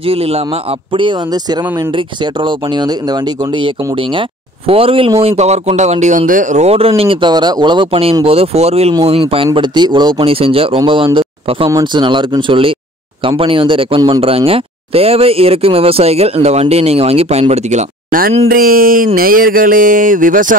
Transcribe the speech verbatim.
Fuel இல்லாமல் அப்படியே வந்து சிரமமின்றி சேற்றளவு பண்ணி வந்து இந்த வண்டி கொண்டு இயக்க முடியுங்க. ஃபோர் வீல் மூவிங் பவர் கொண்ட வண்டி வந்து ரோடு ரன்னிங் தவிர உழவு பணியின் போது ஃபோர் வீல் மூவிங் பயன்படுத்தி உழவு பணி செஞ்சால் ரொம்ப வந்து பர்ஃபார்மன்ஸ் நல்லா இருக்குன்னு சொல்லி கம்பெனி வந்து ரெக்கமெண்ட் பண்ணுறாங்க. தேவை இருக்கும் விவசாயிகள் இந்த வண்டியை நீங்கள் வாங்கி பயன்படுத்திக்கலாம். நன்றி நேயர்களே. விவசாய